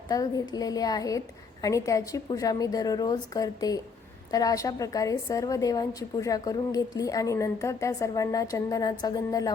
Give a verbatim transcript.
हातात घेतलेले आहेत आणि त्याची पूजा मी दररोज करते। तर अशा प्रकारे सर्व देवांची पूजा करून घेतली आणि नंतर त्या सर्वांना चंदनाचा गंध लावून